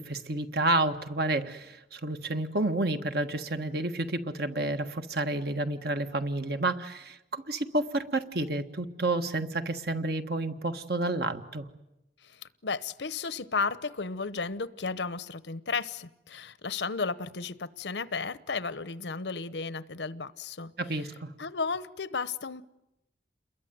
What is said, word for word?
festività o trovare soluzioni comuni per la gestione dei rifiuti potrebbe rafforzare i legami tra le famiglie, ma come si può far partire tutto senza che sembri poi imposto dall'alto? Beh, spesso si parte coinvolgendo chi ha già mostrato interesse, lasciando la partecipazione aperta e valorizzando le idee nate dal basso. Capisco. A volte basta un